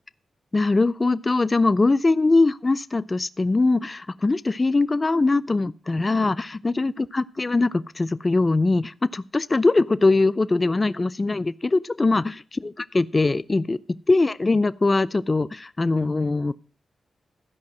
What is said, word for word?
なるほど。じゃ、ま、偶然に話したとしても、あ、この人フィーリングが合うなと思ったら、なるべく関係は長く続くように、ま、ちょっとした努力というほどではないかもしんないんですけど、ちょっと、ま、気にかけているいて、連絡はちょっとあの